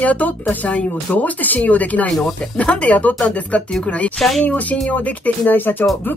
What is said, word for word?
雇った社員をどうして信用できないのって、なんで雇ったんですかっていうくらい、社員を信用できていない社長、部